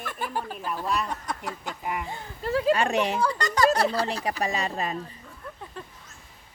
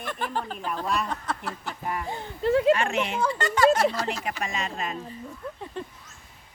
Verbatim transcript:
Imo nilawa, hinti ka. Are, imo ning kapalaran.